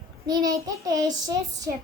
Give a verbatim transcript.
నేనైతే టేస్ట్ చేసి చెప్తాను.